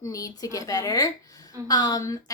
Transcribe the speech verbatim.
need to get mm-hmm. better. Mm-hmm. Um,